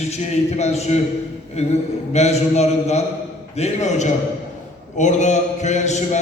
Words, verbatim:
İşçi Eğitim Enstitüsü mezunlarından değil mi hocam? Orada köy enstitüsü